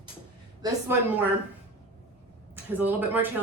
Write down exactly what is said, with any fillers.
This one more is a little bit more challenging.